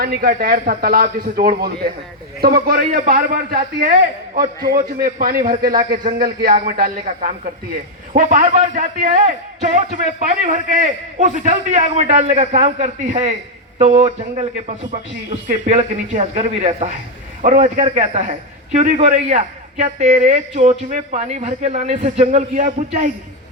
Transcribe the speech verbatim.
पानी का टैर था, तालाब जिसे जोड़ बोलते हैं। तो वो गौरैया बार बार जाती है और चोंच में पानी भर के लाके जंगल की आग में डालने का काम करती है। वो बार बार जाती है, चोंच में पानी भर के उस जल्दी आग में डालने का काम करती है। तो वो जंगल के पशु पक्षी, उसके पेड़ के नीचे अजगर भी रहता है और वो अजगर कहता है, क्यों रे गौरैया, क्या तेरे चोंच में पानी भर के लाने से जंगल की आग बुझ जाएगी?